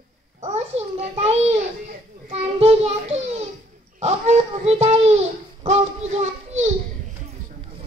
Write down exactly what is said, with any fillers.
ओ शिंदेताई कांदे घ्या की. ओ रुबीताई कोबी घ्या की.